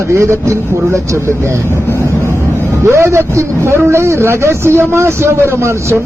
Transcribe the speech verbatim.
வேதத்தின் பொருளை சொல்லுங்க. வேதத்தின் பொருளை ரகசியமா சிவபெருமான் சொன்ன